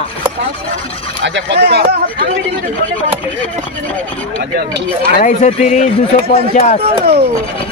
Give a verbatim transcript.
আড়াইশো তিরিশ, দুশো পঞ্চাশ।